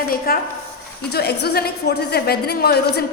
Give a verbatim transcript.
देखा ये जो एक्सोजेनिक फोर्सेस है वेदरिंग और इरोजन